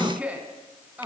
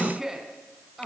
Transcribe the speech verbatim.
Okay.